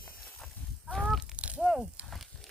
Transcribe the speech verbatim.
Oke.